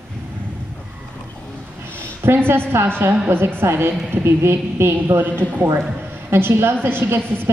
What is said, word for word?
Princess Tasha was excited to be being voted to court, and she loves that she gets to spend